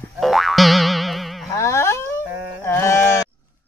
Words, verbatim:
Hả?